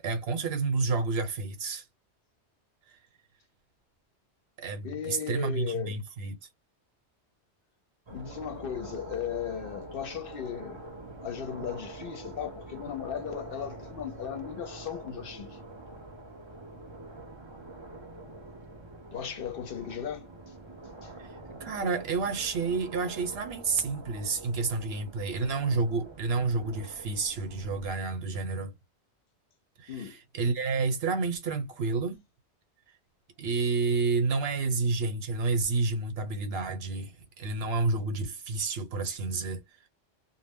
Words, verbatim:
É com certeza um dos jogos já feitos. É extremamente E bem feito. me diz uma coisa, é, tu achou que a jogabilidade difícil e tal? Porque minha namorada ela, ela tem uma, ela é uma ligação com o joystick. Tu acha que ela conseguiria jogar? Cara, eu achei, eu achei extremamente simples em questão de gameplay. Ele não é um jogo, ele não é um jogo difícil de jogar, nada do gênero. Hum. Ele é extremamente tranquilo e não é exigente, ele não exige muita habilidade. Ele não é um jogo difícil, por assim dizer.